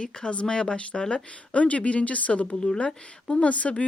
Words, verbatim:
kazmaya başlarlar. Önce birinci salı bulurlar. Bu masa büyük